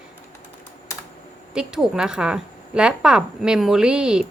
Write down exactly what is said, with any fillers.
ติ๊กถูกนะคะและปรับ Memory